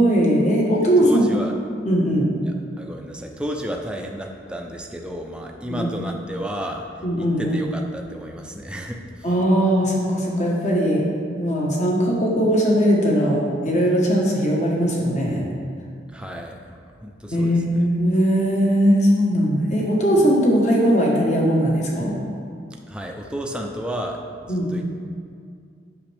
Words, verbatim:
声ね、お父さん当時は、うんうん、いやごめんなさい、当時は大変だったんですけど、まあ、今となっては行っててよかったって思いますね。ああ、そっかそっか、やっぱり、まあ、さんカ国語喋れたら、いろいろチャンス広がりますよね。はい、本当えそうですね。ー、えそうなんだ。え、お父さんとの会話はイタリア語なんですか？はい、お父さんとはずっとうん